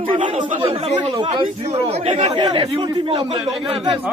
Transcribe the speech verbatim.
Uniform,